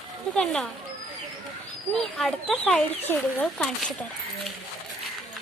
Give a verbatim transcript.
ഇത് കണ്ടോ? ഇനി അടുത്ത സൈഡ് ചെടികൾ കാണിച്ചു തരാം.